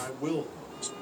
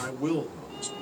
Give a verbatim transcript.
I will